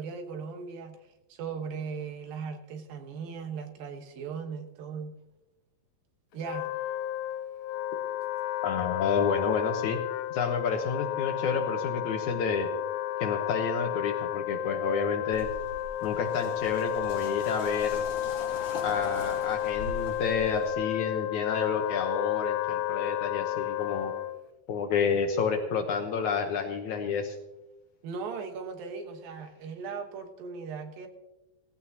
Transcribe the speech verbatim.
de Colombia, sobre las artesanías, las tradiciones, todo. Ya. Ah, bueno, bueno, sí. O sea, me parece un destino chévere, por eso que tú dices de que no está lleno de turistas, porque pues obviamente nunca es tan chévere como ir a ver a, a gente así en- llena de bloqueador, en chancletas y así como, como que sobreexplotando la- las islas y eso. No, y como te digo, o sea, es la oportunidad que